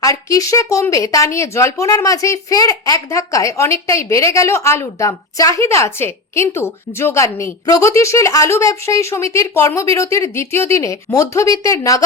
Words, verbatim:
আর কিসে কমবে তা নিয়ে জল্পনার মাঝেই ফের এক ধাক্কায় অনেকটাই বেড়ে গেল আলুর দাম। চাহিদা আছে কিন্তু জোগান নেই। প্রগতিশীল আলু ব্যবসায়ী সমিতির কর্মবিরতির দ্বিতীয় দিনে মধ্যবিত্তের নাগা